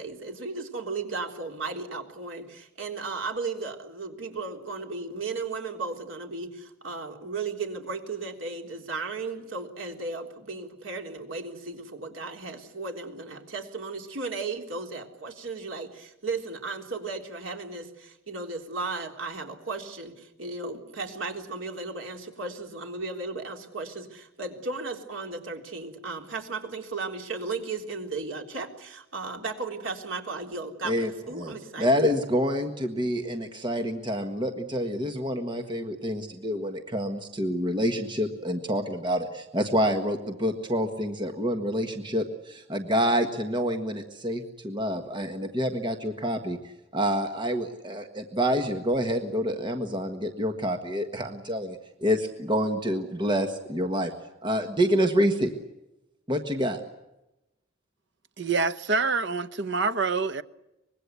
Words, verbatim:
And so we just going to believe God for a mighty outpouring. And uh, I believe the, the people are going to be, men and women both are going to be uh, really getting the breakthrough that they desiring. So as they are being prepared in their waiting season for what God has for them, we're going to have testimonies, Q and A. Those that have questions, you're like, listen, I'm so glad you're having this, you know, this live. I have a question. You know, Pastor Michael's going to be available to answer questions. I'm going to be available to answer questions. But join us on the thirteenth. Um, Pastor Michael, thanks for allowing me to share. The link is in the uh, chat. Uh, back over to you, Pastor Michael. I yield. God bless. Ooh, I'm excited. That is going to be an exciting time. Let me tell you, this is one of my favorite things to do when it comes to relationship and talking about it. That's why I wrote the book, twelve Things That Ruin Relationship, a guide to knowing when it's safe to love. I, and if you haven't got your copy, uh, I would uh, advise you to go ahead and go to Amazon and get your copy. It, I'm telling you, it's going to bless your life. Uh, Deaconess Reese, what you got? Yes, sir. On tomorrow.